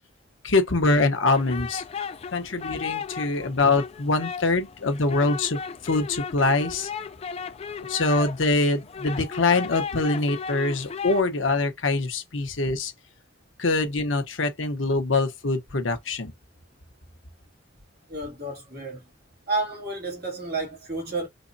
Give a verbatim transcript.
cucumber, and almonds, contributing to about one third of the world's su- food supplies. So the the decline of pollinators or the other kinds of species could, you know, threaten global food production. Yeah, that's weird. And we'll discussing like future